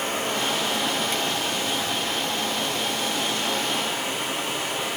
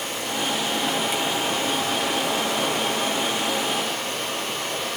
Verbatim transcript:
(no speech)